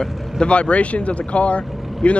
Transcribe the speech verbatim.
The vibrations of the car, even though